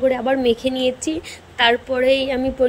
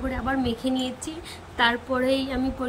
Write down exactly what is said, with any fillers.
করে আবার মেখে নিয়েছি। তারপরেই আমি